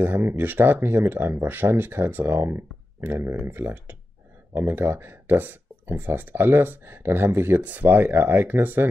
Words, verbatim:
Wir, haben, wir starten hier mit einem Wahrscheinlichkeitsraum, nennen wir ihn vielleicht Omega, das umfasst alles. Dann haben wir hier zwei Ereignisse,